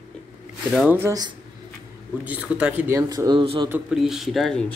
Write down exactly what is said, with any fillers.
Transas. O disco tá aqui dentro, eu só tô por isso tirar, gente.